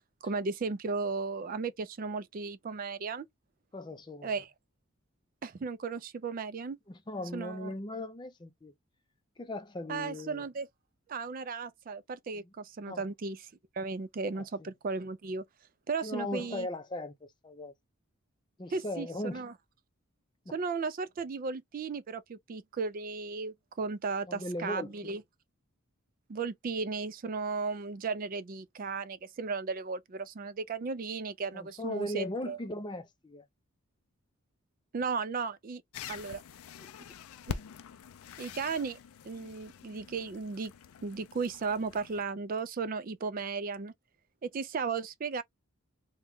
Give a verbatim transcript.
come ad esempio a me piacciono molto i Pomerian. Cosa sono? Eh, non conosci i Pomerian? No, sono... non l'ho mai, mai sentito. Che razza di... Ah, sono de... ah, una razza, a parte che costano no. tantissimo, veramente, non ah, so sì. per quale motivo. Però no, sono quei... Io la sento sta cosa. Eh sì, sono... sono una sorta di volpini, però più piccoli, con ta- tascabili. Volpini, sono un genere di cane che sembrano delle volpi, però sono dei cagnolini che hanno non questo musetto. Sono delle volpi domestiche? No, no, i... allora, i cani mh, di, che, di, di cui stavamo parlando sono i Pomerian e ti stavo spiegando